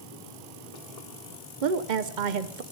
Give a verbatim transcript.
Little as I had